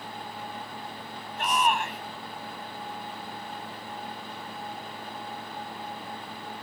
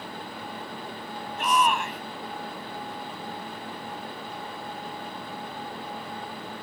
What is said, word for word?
(no speech)